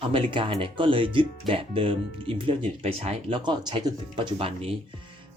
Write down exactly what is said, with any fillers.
อเมริกาเนี่ยก็เลยยึดแบบเดิม Imperial Unit ไปใช้แล้วก็ใช้จนถึงปัจจุบันนี้